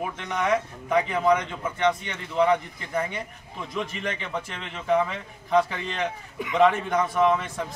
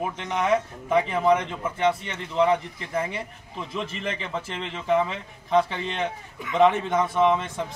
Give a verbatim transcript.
vote देना है ताकि हमारे जो प्रत्याशी यदि द्वारा जीत के जाएंगे तो जो जिले के बचे हुए जो काम है खासकर ये बरारी विधानसभा में सब